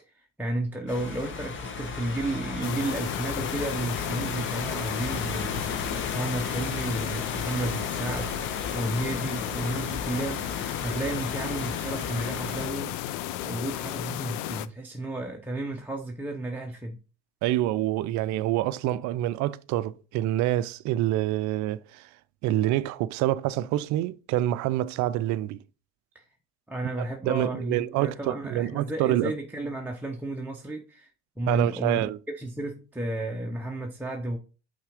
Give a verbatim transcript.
يعني أنت لو لو أنت ركزت في الجيل الجيل الألفينات وكده الممثلين بتوع عزيز ومحمد حلمي ومحمد سعد وهنيدي والناس دي كلها، هتلاقي إن في عامل مشترك في نجاح أفلامه وجود حسن حسني في الفيلم، تحس إن هو تميم الحظ كده لنجاح الفيلم. ايوه، ويعني هو اصلا من اكتر الناس اللي اللي نجحوا بسبب حسن حسني كان محمد سعد الليمبي. أنا بحب ده من, أه من أنت اكتر طبعا من إحنا إزاي اكتر إزاي الأف... نتكلم عن أفلام كوميدي مصري وما انا ن- مش وما عارف. نجيبش سيرة آه، محمد سعد